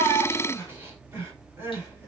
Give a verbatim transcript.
(no speech)